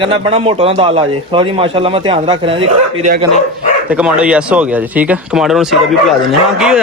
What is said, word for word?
ਕਹਿੰਦਾ ਬਣਾ ਮੋਟੋ ਨਾਲ ਦਾਲ ਆ ਜੇ। ਲਓ ਜੀ ਮਾਸ਼ਾਅੱਲਾ ਮੈਂ ਧਿਆਨ ਰੱਖ ਰਿਹਾ ਜੀ, ਪੀ ਰਿਹਾ ਕਰਨੇ ਤੇ ਕਮਾਂਡੋ ਯੈਸ ਹੋ ਗਿਆ ਜੀ। ਠੀਕ ਹੈ, ਕਮਾਂਡੋ ਨੂੰ ਸੀਰਾ ਵੀ ਪਿਲਾ ਦਿੰਦੇ ਹਾਂ। ਕੀ ਹੋਇਆ